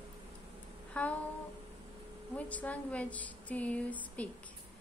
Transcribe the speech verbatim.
How, which language do you speak?